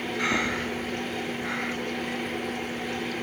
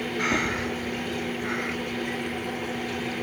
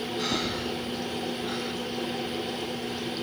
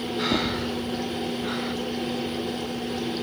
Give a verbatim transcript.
(no speech)